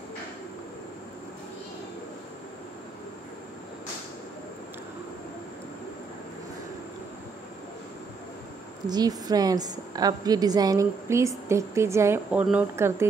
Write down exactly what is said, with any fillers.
जी friends, आप ये designing please देखते जाएं और नोट करते